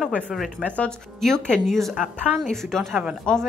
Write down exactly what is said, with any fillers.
One of my favorite methods, you can use a pan if you don't have an oven.